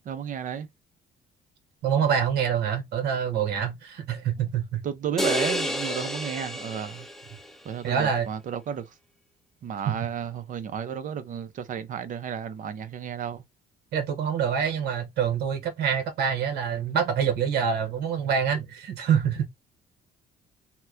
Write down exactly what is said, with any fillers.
Sao không nghe đấy? Bong bóng ma ba không nghe luôn hả? Tuổi thơ bồ ngã. Tôi tôi biết bài đấy nhưng mà tôi không có nghe. Ờ, bởi sao Thì tôi đó đi học là mà tôi đâu có được mở. Hồi nhỏ tôi đâu có được cho xài điện thoại được hay là mở nhạc cho nghe đâu. cái là tôi cũng không được ấy, nhưng mà trường tôi cấp hai cấp ba vậy á là bắt tập thể dục giữa giờ là bong bóng vang á.